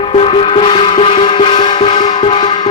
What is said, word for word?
(no speech)